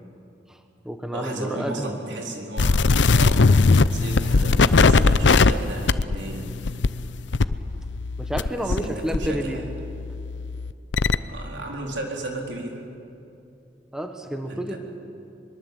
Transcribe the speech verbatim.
وكان عنده جرأة تحس إنه مش عارف ليه ما عملوش أفلام تاني ليه؟ عملوا مسلسلات كبيرة. اه بس كان المفروض